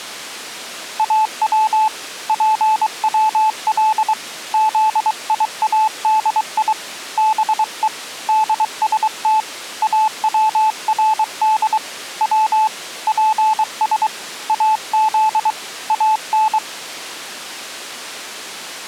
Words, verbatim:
(no speech)